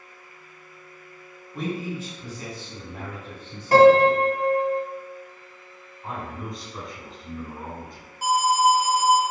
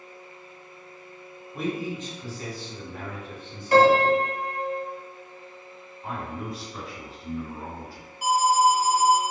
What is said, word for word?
We each possess your merit of sincerity. I am no specialist in numerology.